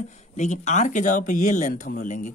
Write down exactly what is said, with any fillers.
लेकिन आर के जगह पे ये लेंथ हम लोग लेंगे,